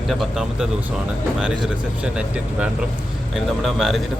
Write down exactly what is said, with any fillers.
എൻ്റെ പത്താമത്തെ ദിവസമാണ് മാരേജ് റിസപ്ഷൻ അറ്റ് ട്രിവാൻഡ്രം. അതിന് നമ്മുടെ മാരേജിൻ്റെ